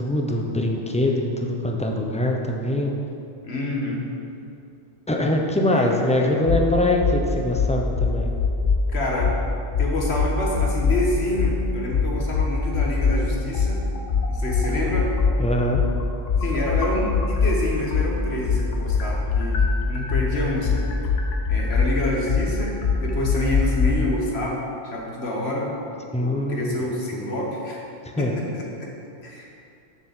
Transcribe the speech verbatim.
tudo, brinquedo em tudo quanto é lugar também. Que mais? Me ajuda a lembrar aí o que que você gostava também. Cara, eu gostava de bastante, assim, desenho. Eu lembro que eu gostava muito da Liga da Justiça. Não sei se você lembra. Aham. Sim, era, era um de desenho mesmo, eram três que eu gostava, que não perdia um. Assim. É, era a Liga da Justiça, depois também X-Men eu gostava, achava muito da hora. Eu Sim. queria ser o Ciclope.